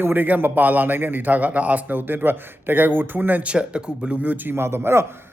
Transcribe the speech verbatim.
ဝေဂန်မပါလာနိုင်တဲ့အနေထားကဒါအာဆနယ်အသင်းအတွက်တကယ်ကိုထူးနှံချက်တစ်ခုဘယ်လိုမျိုးကြီးမားသွားမှာအဲ့တော့